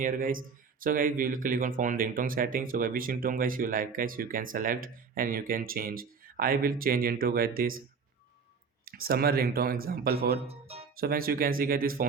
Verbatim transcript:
here guys. So guys, we will click on phone ringtone settings. So guys, which ringtone guys you like guys, you can select and you can change. I will change into guys this summer ringtone example for. So friends, you can see guys this phone